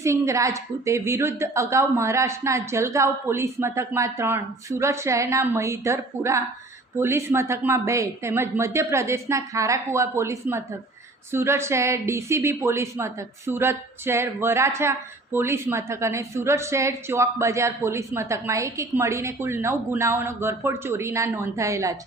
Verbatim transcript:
સિંઘ રાજપૂતે વિરુદ્ધ અગાઉ મહારાષ્ટ્રના જલગાંવ પોલીસ મથકમાં ત્રણ, સુરત શહેરના મહિધરપુરા પોલીસ મથકમાં બે તેમજ મધ્યપ્રદેશના ખારાકુવા પોલીસ મથક, સુરત શહેર ડીસીબી પોલીસ મથક, સુરત શહેર વરાછા પોલીસ મથક અને સુરત શહેર ચોક બજાર પોલીસ મથકમાં એક એક મળીને કુલ નવ ગુનાઓનો ગરફોડ ચોરીના નોંધાયેલા છે।